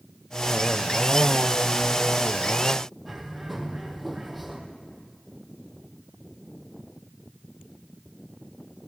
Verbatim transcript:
(no speech)